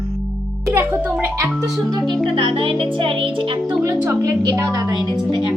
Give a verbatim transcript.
দেখো তোমরা এত সুন্দর কেকটা দাদা এনেছে, আর এই যে এতগুলো চকলেট এটাও দাদা এনেছে।